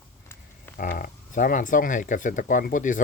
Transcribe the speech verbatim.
สามารถส่งให้เกษตรกรผู้ที่